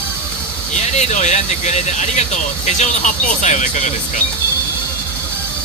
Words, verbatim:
エアレードを選んでくれてありがとう。手錠の八宝菜はいかがですか？